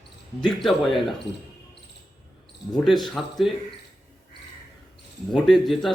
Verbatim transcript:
দিকটা বজায় রাখুন। ভোটের স্বার্থে ভোটে জেতা